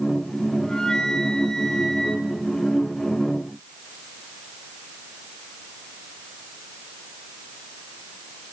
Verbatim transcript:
(no speech)